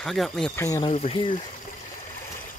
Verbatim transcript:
I got me a pan over here.